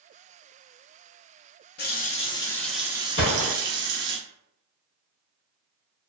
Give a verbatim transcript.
(no speech)